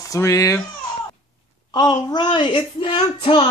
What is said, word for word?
Three. All right, it's nap time.